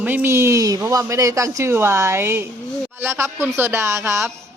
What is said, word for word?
ไม่มีเพราะว่าไม่ได้ตั้งชื่อไว้มาแล้วครับคุณโซดาครับ